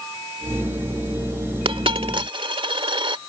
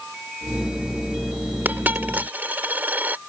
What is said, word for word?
(no speech)